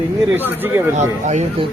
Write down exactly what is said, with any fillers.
Ini resisi ke berarti? Ayo tuh.